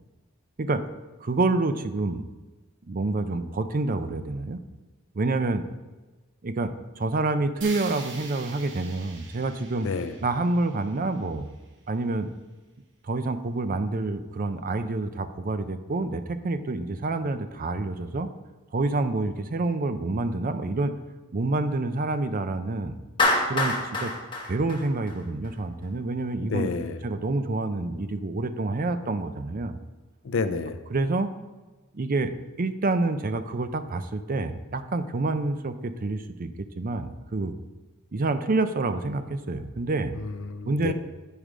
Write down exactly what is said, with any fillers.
그러니까 그걸로 지금 뭔가 좀 버틴다고 그래야 되나요? 왜냐하면 그러니까 저 사람이 틀려라고 생각을 하게 되면 제가 지금 네. '나 한물 갔나?' 뭐 아니면 더 이상 곡을 만들 그런 아이디어도 다 고갈이 됐고 내 테크닉도 인제 사람들한테 다 알려져서 '더 이상 뭐 이렇게 새로운 걸 못 만드나?' 뭐 이런 '못 만드는 사람이다.'라는 그런 진짜 괴로운 생각이거든요 저한테는. 왜냐면 이건 네. 제가 너무 좋아하는 일이고 오랫동안 해 왔던 거잖아요. 네네. 그래서 이게 일단은 제가 그걸 딱 봤을 때 약간 교만스럽게 들릴 수도 있겠지만 그 '이 사람 틀렸어.'라고 생각했어요. 근데 음 네. 문제는